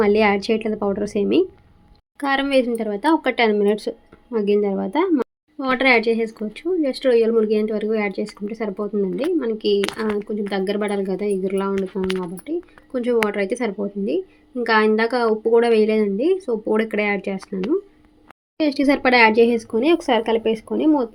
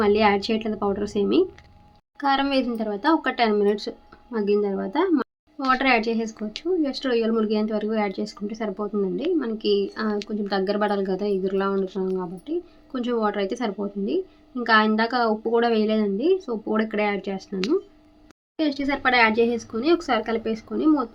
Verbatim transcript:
మళ్ళీ యాడ్ చేయట్లేదు పౌడర్స్ ఏమి. కారం వేసిన తర్వాత ఒక టెన్ మినిట్స్ మగ్గిన తర్వాత వాటర్ యాడ్ చేసేసుకోవచ్చు. జస్ట్ రొయ్యలు మురిగేంత వరకు యాడ్ చేసుకుంటే సరిపోతుందండి. మనకి కొంచెం దగ్గర పడాలి కదా, ఎగురులా వండుతున్నాం కాబట్టి కొంచెం వాటర్ అయితే సరిపోతుంది. ఇంకా ఇందాక ఉప్పు కూడా వేయలేదండి, సో ఉప్పు కూడా ఇక్కడే యాడ్ చేస్తున్నాను. టేస్ట్కి సరిపడా యాడ్ చేసేసుకొని ఒకసారి కలిపేసుకొని మూత